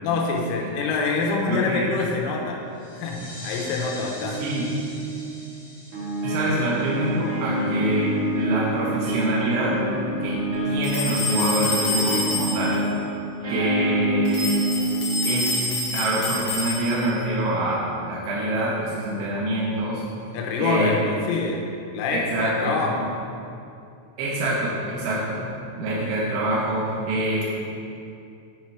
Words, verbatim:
No, sí, se- en, la- en esos primeros capítulos se nota. Ahí se nota bastante. Y sabes, lo atribuyo a que la profesionalidad que tienen los jugadores de fútbol como tal, que es, a ver, profesionalidad me refiero a la calidad de sus entrenamientos, El rigor, eh, el, sí, el- la ética de exacto, trabajo. exacto, exacto, la ética de trabajo, eh,